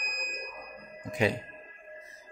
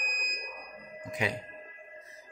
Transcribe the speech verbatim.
OK。